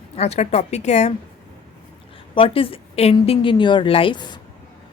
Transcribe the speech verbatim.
आज का टॉपिक है what is ending in your life.